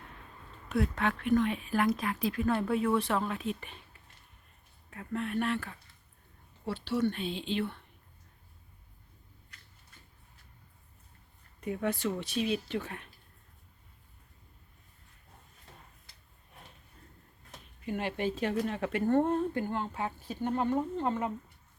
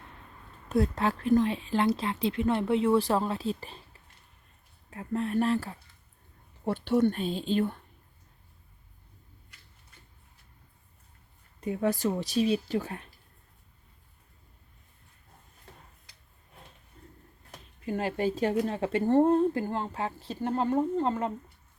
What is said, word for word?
เปิดพักพี่หน่อยหลังจากที่พี่หน่อยบ่อยู่สองอาทิตย์กลับมานั่งกับอดทนให้อยู่ถือว่าสู่ชีวิตอยู่ค่ะพี่หน่อยไปเที่ยวพี่หน่อยก็เป็นห่วงเป็นห่วงพักคิดน้ำอมล้อมอมล้อม